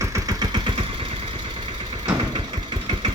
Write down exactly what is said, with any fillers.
(no speech)